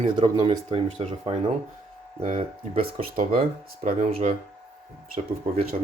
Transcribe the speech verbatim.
Drobną jest to i myślę, że fajną i bezkosztowe sprawią, że przepływ powietrza